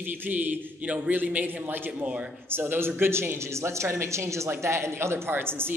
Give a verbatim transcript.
P V P, you know, really made him like it more. So those are good changes. Let's try to make changes like that in the other parts and see